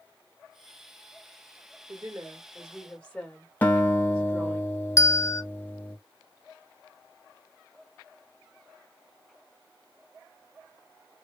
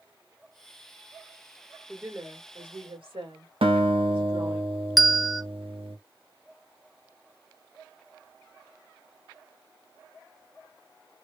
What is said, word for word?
For dinner, as we have said, is drawing.